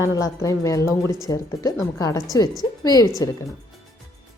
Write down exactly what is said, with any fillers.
അതിനുള്ള അത്രയും വെള്ളം കൂടി ചേർത്തിട്ട് നമുക്ക് അടച്ച് വെച്ച് വേവിച്ചെടുക്കണം.